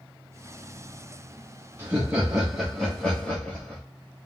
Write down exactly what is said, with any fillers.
(no speech)